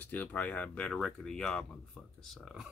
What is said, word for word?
Still probably have a better record than y'all motherfuckers, so.